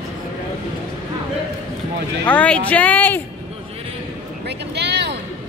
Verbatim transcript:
Come on, Jay. All right, Jay. Break him down.